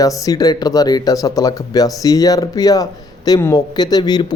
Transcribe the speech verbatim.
ਬਿਆਸੀ ਟਰੈਕਟਰ ਦਾ ਰੇਟ ਹੈ ਸੱਤ ਲੱਖ ਬਿਆਸੀ ਹਜ਼ਾਰ ਰੁਪਇਆ। ਤੇ ਮੌਕੇ ਤੇ ਵੀਰ